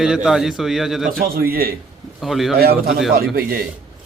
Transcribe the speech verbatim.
ਜੇ ਤਾਜੀ ਸੋਈ ਆ ਜਦ ਅੱਛਾ ਸੋਈ ਜੇ ਹੌਲੀ ਹੌਲੀ ਦੁੱਧ ਦੇ ਭਾਲੀ ਪਈ ਜੇ